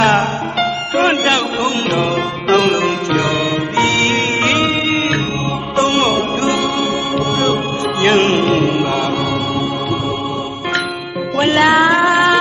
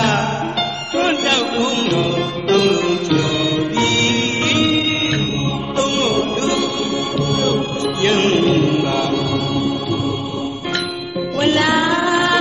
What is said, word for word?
တွန်းတောက်ခုံးတော်ပေါင်းလုံးကျော်ပြီးသုံးဖို့သူတို့ညံပါဝလာ